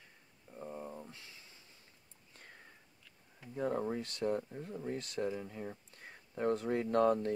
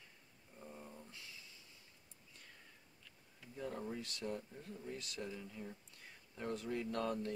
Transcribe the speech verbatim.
Um, I got a reset. There's a reset in here. I was reading on the